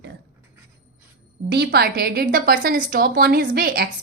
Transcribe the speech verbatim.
D part hai. Did the person stop on his way?